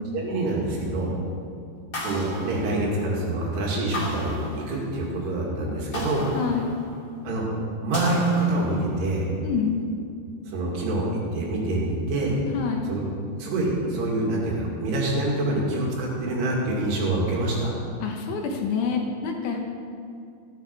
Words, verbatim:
ちなみになんですけど、このね、来月からその新しい職場に行くっていうことだったんですけど、はい、あの周りの方を見てて、うん、その昨日行って見てみて、はい、そのすごいそういうなんていうの身だしなみとかに気を使ってるなっていう印象を受けました。あ、そうですね。なんか